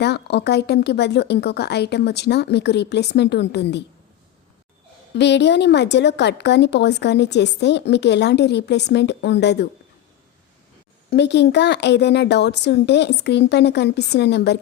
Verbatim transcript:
ఒక ఐటెంకి బదులు ఇంకొక ఐటెం వచ్చినా మీకు రీప్లేస్మెంట్ ఉంటుంది. వీడియోని మధ్యలో కట్ కానీ పాజ్ కానీ చేస్తే మీకు ఎలాంటి రీప్లేస్మెంట్ ఉండదు. మీకు ఇంకా ఏదైనా డౌట్స్ ఉంటే స్క్రీన్ పైన కనిపిస్తున్న నెంబర్కి